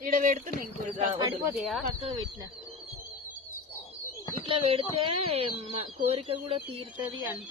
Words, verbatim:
ఇక్కడ పెడుతున్నా ఇంకోటిపోతాయా పక్కకు పెట్టిన ఇట్లా పెడితే కోరిక కూడా తీరుతుంది అంట.